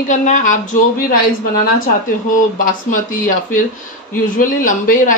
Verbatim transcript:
करना है। आप जो भी राइस बनाना चाहते हो, बासमती या फिर यूजुअली लंबे राइस